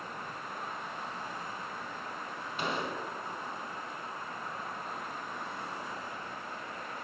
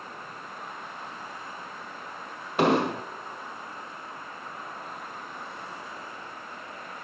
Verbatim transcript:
(no speech)